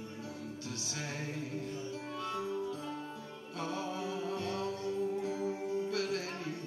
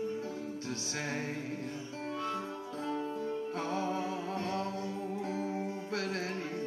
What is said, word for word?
to say, oh, but anyway.